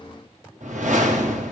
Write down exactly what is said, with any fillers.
(no speech)